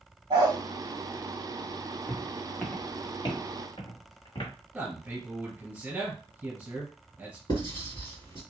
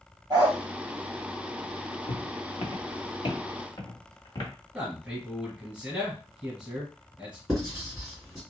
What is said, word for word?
Some people would consider, he observed, that's